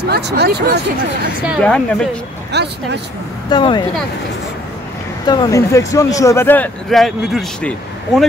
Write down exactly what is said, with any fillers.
Açma, açma, açma. Cəhənnəmə. Açma, açma. Devam edin. Devam edin. İnfeksiyon şöbədə müdür işləyir.